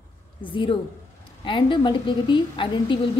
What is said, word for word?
zero, and multiplicative identity will be